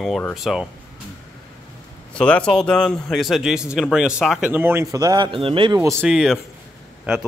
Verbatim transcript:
order. So so that's all done. Like I said, Jason's going to bring a socket in the morning for that, and then maybe we'll see if at the